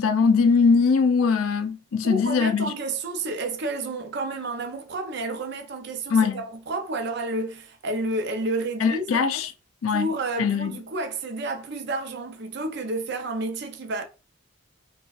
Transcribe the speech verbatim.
totalement démunies ou euh, se Ou disent, euh, remettent mais en je- question, ce- est-ce qu'elles ont quand même un amour-propre, mais elles remettent en question cet ouais, amour-propre, ou alors elles le, elles le, elles le elles le réduisent cachent, ouais, pour, euh, elles pour le- du coup accéder à plus d'argent plutôt que de faire un métier qui va